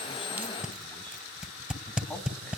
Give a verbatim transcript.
Some of which you cultivate.